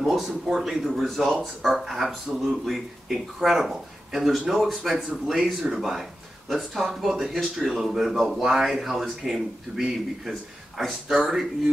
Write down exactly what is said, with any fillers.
Most importantly, the results are absolutely incredible. And there's no expensive laser to buy. Let's talk about the history a little bit about why and how this came to be, because I started using